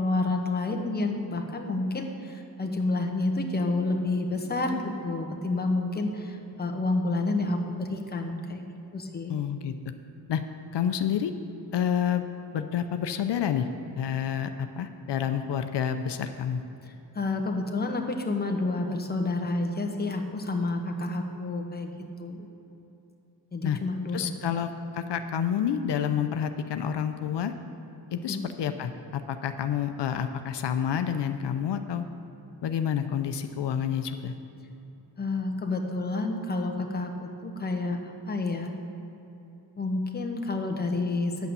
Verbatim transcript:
Tawaran lain yang bahkan mungkin, eee, jumlahnya itu jauh lebih besar gitu ketimbang mungkin, eee, uang bulanan yang aku berikan, kayak gitu sih. Oh gitu. Nah kamu sendiri, eee, berberapa bersaudara nih, eee, apa, dalam keluarga besar kamu? Eee, kebetulan aku cuma dua bersaudara aja sih, aku sama kakak aku, kayak gitu. Jadi Nah cuma dua. terus kalau kakak kamu nih dalam memperhatikan orang tua, itu Mhm. seperti apa? Apakah kamu eee, apakah sama dengan kamu atau bagaimana kondisi keuangannya juga? Eee, kebetulan kalau kakak aku tuh kayak apa ya, mungkin kalau dari seg